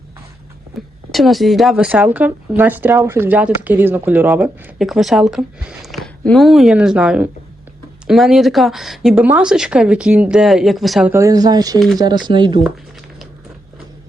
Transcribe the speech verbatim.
У нас йде веселка, значить треба щось взяти таке різнокольорове, як веселка. Ну, я не знаю. У мене є така ніби масочка, в якій йде як веселка, але я не знаю, чи я її зараз знайду.